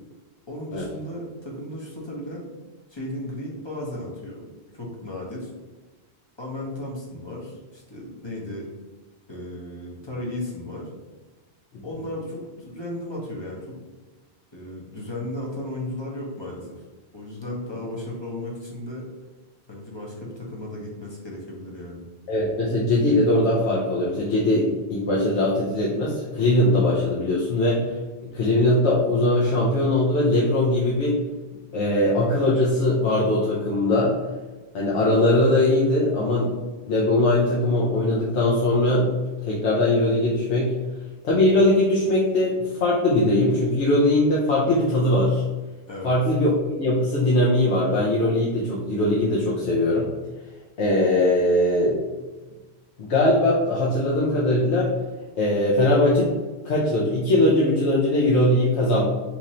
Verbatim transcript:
Onun Evet. dışında takımda şut atabilen Jalen Green bazen atıyor. Çok nadir. Amen Thompson var. İşte neydi? Ee, Tari Eason var. Onlar da çok random atıyor yani. Çok e, düzenli atan oyuncular yok maalesef. O yüzden daha başarılı olmak için de bence başka bir takıma da gitmesi gerekebilir yani. Evet, mesela Cedi ile de oradan fark oluyor. Mesela Cedi ilk başta draft edilir etmez Cleveland'da başladı biliyorsun ve Cleveland'da o zaman şampiyon oldu ve LeBron gibi bir e, akıl hocası vardı o takımda. Hani araları da iyiydi ama LeBron'la aynı takımı oynadıktan sonra tekrardan Euroleague'e düşmek. Tabii Euroleague'e düşmek de farklı bir deyim. Çünkü Euroleague'in de farklı bir tadı var. Evet. Farklı bir oyun yapısı, dinamiği var. Ben Euroleague'i de çok, Euroleague'i de çok seviyorum. Ee, Galiba hatırladığım kadarıyla e, Fenerbahçe kaç yıl önce? iki yıl önce, üç yıl önce de Euroleague'i kazandı.